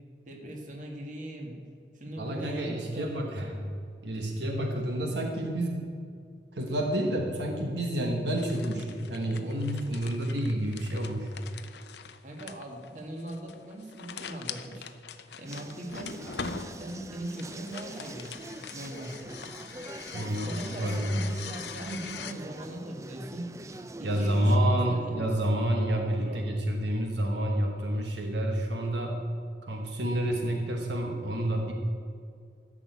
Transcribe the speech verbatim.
Depresyona gireyim. Şunu Valla kanka bulayım. ilişkiye bak. İlişkiye bakıldığında sanki biz kızlar değil de sanki biz yani ben çökmüşüm. Yani onun umurunda değil gibi bir şey olmuş. Kanka al, sen onu anlatma. Sen anlatma. Sen yaptıysan sen senin çöktüğün daha iyi. Ya zaman, ya zaman, ya birlikte geçirdiğimiz zaman, yaptığımız şeyler şu anda kampüsün neresine gidersem onunla bir